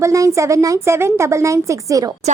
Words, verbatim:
nine seven nine seven nine nine six zero.